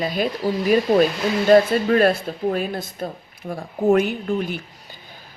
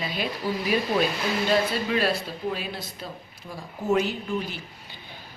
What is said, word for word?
आहेत उंदीर पोळे. उंदराचं बीड असतं, पोळे नसतं बघा. कोळी डोली